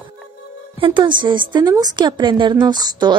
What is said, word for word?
Entonces tenemos que aprendernos todas